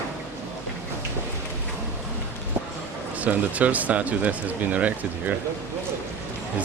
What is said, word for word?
So, and the third statue that has been erected here